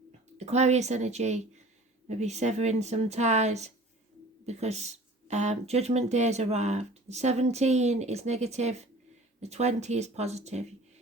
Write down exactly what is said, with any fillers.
Aquarius energy, maybe severing some ties because um, Judgment Day has arrived. The seventeen is negative, the twenty is positive.